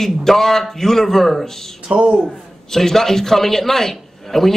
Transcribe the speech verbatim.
dark universe. Tov. So he's not. He's coming at night, and we need